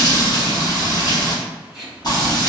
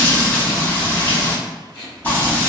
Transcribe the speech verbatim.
(no speech)